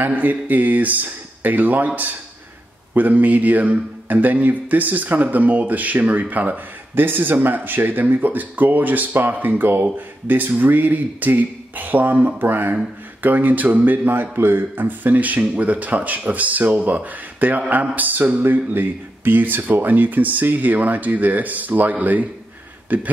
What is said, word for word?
and it is a light with a medium, and then you this is kind of the more the shimmery palette. This is a matte shade, then we've got this gorgeous sparkling gold, this really deep plum brown, going into a midnight blue and finishing with a touch of silver. They are absolutely beautiful, and you can see here when I do this lightly, the